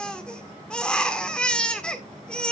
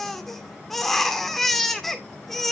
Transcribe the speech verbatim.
(no speech)